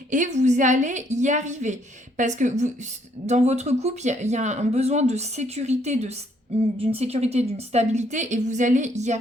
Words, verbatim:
et vous allez y arriver. Parce que vous, dans votre couple, il y, y a un besoin de sécurité, de, d'une sécurité, d'une stabilité, et vous allez y arriver.